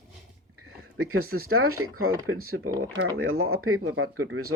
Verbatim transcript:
Because the Starship Coil principle, apparently a lot of people have had good results.